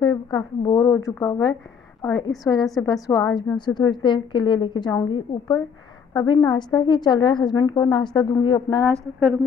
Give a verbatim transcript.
फिर काफ़ी बोर हो चुका हुआ है और इस वजह से बस वो आज मैं उसे थोड़ी देर के लिए लेके जाऊंगी ऊपर। अभी नाश्ता ही चल रहा है, हस्बैंड को नाश्ता दूंगी, अपना नाश्ता करूंगी।